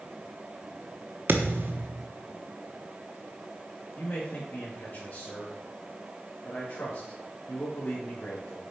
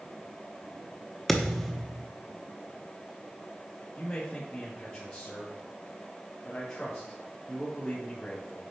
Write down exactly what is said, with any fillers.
You may think me impetuous, sir, but I trust you will believe me grateful.